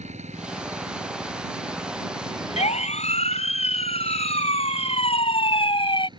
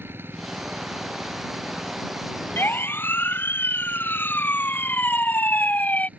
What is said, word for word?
(no speech)